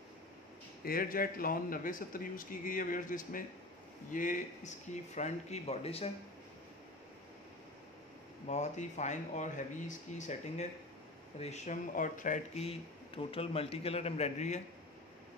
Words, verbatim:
Airjet lawn नब्बे सत्तर use की गई है व्यूअर्स। जिसमें ये इसकी फ्रंट की बॉडिस है, बहुत ही फाइन और हैवी इसकी सेटिंग है। रेशम और थ्रेड की टोटल मल्टी कलर एम्ब्रॉयडरी है।